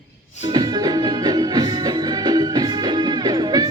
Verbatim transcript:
(no speech)